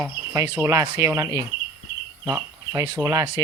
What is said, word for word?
ไฟโซลาร์เซลล์นั่นเองเนาะไฟโซลาร์เซลล์